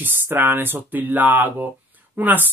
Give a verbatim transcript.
strane sotto il lago, una